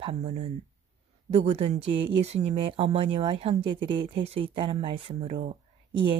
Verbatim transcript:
반문은 누구든지 예수님의 어머니와 형제들이 될 수 있다는 말씀으로 이해